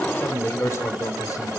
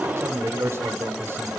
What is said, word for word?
Some builders are focusing